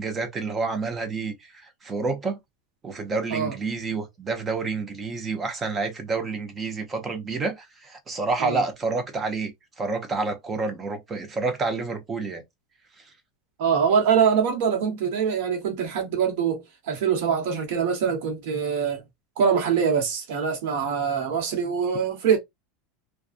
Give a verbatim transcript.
الإنجازات اللي هو عملها دي في أوروبا وفي الدوري اه الإنجليزي، وهداف دوري إنجليزي وأحسن لعيب في الدوري الإنجليزي فترة كبيرة. الصراحة لا، اه اتفرجت عليه، اتفرجت على الكرة الأوروبية، اتفرجت على ليفربول يعني. اه هو انا انا برضو انا كنت دايما يعني كنت لحد برضو ألفين وسبعتاشر كده مثلا كنت آه، كرة محلية بس يعني اسمع آه، مصري وفريق